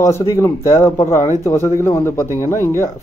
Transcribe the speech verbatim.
வசதிகளும் தேவைப்படுற அனைத்து வசதிகளும் வந்து பார்த்தீங்கன்னா இங்கே